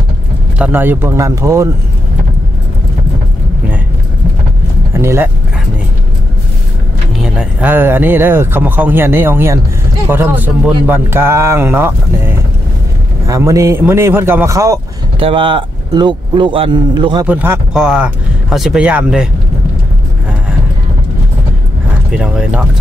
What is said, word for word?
ตอนน้อยอยู่เบื้องนั้นพูนนี่อันนี้แหละนี่เฮียนเลยเอออันนี้เด้อคำว่าของเฮียนนี้ของเฮียนพอทำสมบูรณ์บันกลางเนาะนี่อ่ามื้อนี้มื้อนี้เพิ่นก็มาเข้าแต่ว่าลูกลูกอันลูกให้เพิ่นพักพอเขาสิพยายามเด้อ่าพี่น้องเอ้ยเนาะ